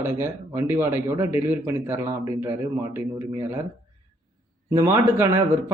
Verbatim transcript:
வாடகை வண்டி வாடகையோட டெலிவரி பண்ணி தரலாம் அப்படின்றாரு மாட்டின் உரிமையாளர். இந்த மாட்டுக்கான விற்பனை